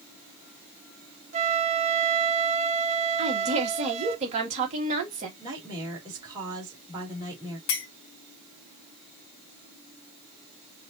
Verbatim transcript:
I dare say you think I'm talking nonsense. Nightmare is caused by the nightmare.